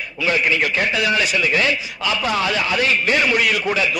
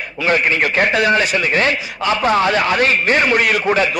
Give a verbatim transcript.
உங்களுக்கு நீங்கள் கேட்டதனால சொல்லுகிறேன். அப்ப அதை வேறு மொழியில் கூட